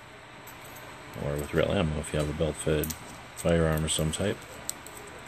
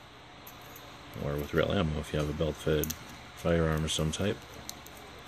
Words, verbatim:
or with real ammo if you have a belt-fed firearm of some type.